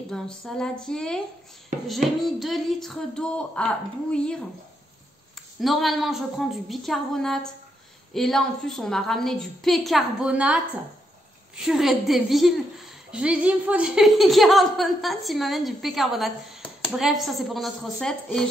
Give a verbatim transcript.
dans le saladier. J'ai mis deux litres d'eau à bouillir. Normalement, je prends du bicarbonate. Et là, en plus, on m'a ramené du pécarbonate. Purée de débile. Je lui ai dit, il me faut du bicarbonate. Il m'amène du pécarbonate. Bref, ça, c'est pour notre recette. Et